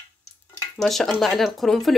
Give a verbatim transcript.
ما شاء الله على القرنفل